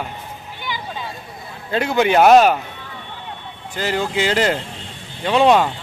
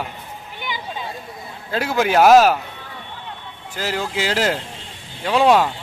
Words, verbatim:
எடுக்க போறியா? சரி ஓகே எடு. எவ்வளோவா?